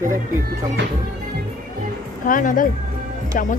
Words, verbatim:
সেটা কি একটু চামচ করো। খা না দাও চামচ